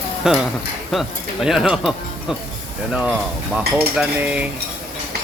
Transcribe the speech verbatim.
Ayan o. Ayan o. Mahogany